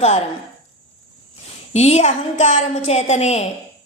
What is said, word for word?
అహంకారం. ఈ అహంకారము చేతనే